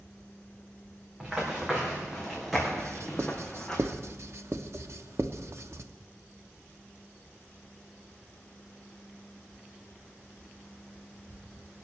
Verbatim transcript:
(no speech)